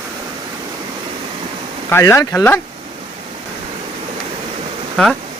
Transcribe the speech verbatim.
काढला खाल्ला हा